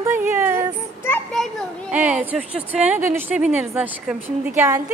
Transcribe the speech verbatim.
Buradayız. Evet, çöp çöp trene dönüşte bineriz aşkım. Şimdi geldik.